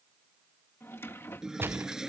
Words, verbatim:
(no speech)